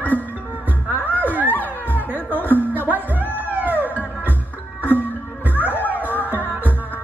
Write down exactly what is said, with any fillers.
เสียงสูงจับไว้